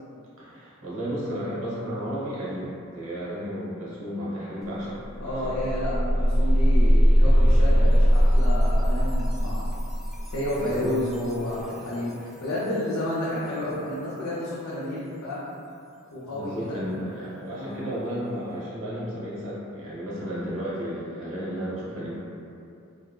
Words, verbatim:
والله بص انا بحب اسمع عربي قديم اللي هي اغاني ام كلثوم عبد الحليم بعشقها اه يا لا، ام كلثوم دي كوكب الشرق يا باشا، احلى اغاني ممكن نسمعها. هي وفيروز وعبد الحليم بجد الزمان ده كان حلو قوي، الناس بجد صوتها جميل فاهم، وقوي بالظبط كده. يعني. عشان كده والله هم عايشين بقالهم سبعين سنة. يعني مثلا دلوقتي الأغاني اللي أنا بشوفها دي